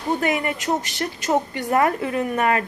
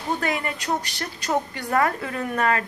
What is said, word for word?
Bu da yine çok şık, çok güzel ürünler.